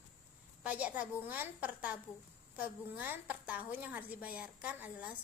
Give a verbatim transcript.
Pajak tabungan per tabu tabungan per tahun yang harus dibayarkan adalah